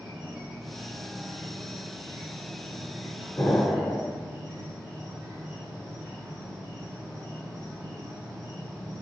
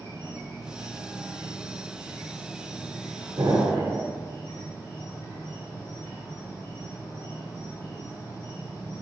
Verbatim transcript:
(no speech)